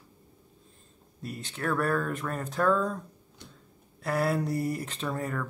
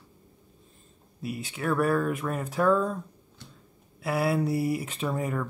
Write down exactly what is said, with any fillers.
the Scare Bears Reign of Terror, and the Exterminator